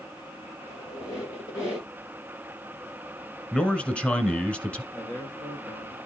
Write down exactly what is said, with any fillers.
Nor is the Chinese the t